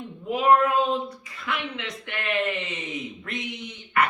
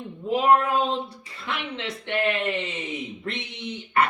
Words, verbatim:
World Kindness Day! React!